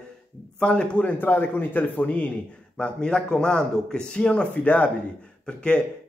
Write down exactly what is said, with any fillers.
Falle pure entrare con i telefonini, ma mi raccomando che siano affidabili, perché